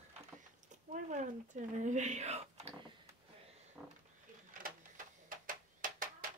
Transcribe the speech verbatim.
Why am I on the two minute video?